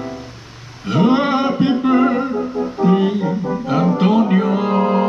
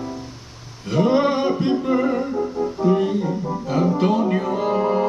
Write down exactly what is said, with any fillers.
Happy birthday, Antonio.